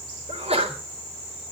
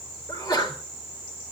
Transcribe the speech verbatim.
(no speech)